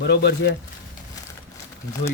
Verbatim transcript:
બરોબર છે, જોઈ